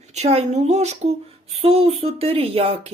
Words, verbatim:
чайну ложку соусу теріякі.